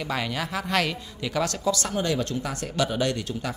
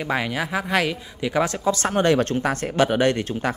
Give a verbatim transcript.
bài nhá hát hay ấy, thì các bác sẽ copy sẵn ở đây và chúng ta sẽ bật ở đây thì chúng ta